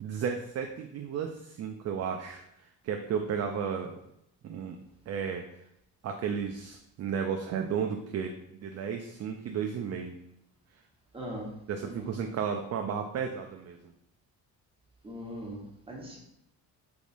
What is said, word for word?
dezessete vírgula cinco, eu acho. Que é porque eu pegava um, é, aqueles negócios redondos que de dez, cinco e dois vírgula cinco. Ah. dezessete vírgula cinco com a barra pesada mesmo. Hum, aí sim.